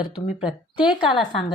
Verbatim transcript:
तर तुम्ही प्रत्येकाला सांगत